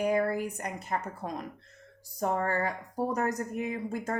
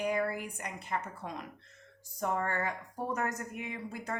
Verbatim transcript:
Aries and Capricorn. So for those of you with those